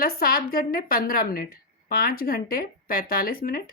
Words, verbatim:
plus सात घंटे पंद्रह मिनट, पाँच घंटे पैंतालीस मिनट